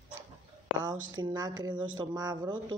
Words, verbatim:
Πάω στην άκρη εδώ στο μαύρο του